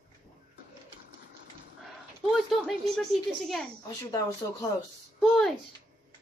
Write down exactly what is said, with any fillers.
Boys, don't make me repeat this again. Usher, that was so close. Boys!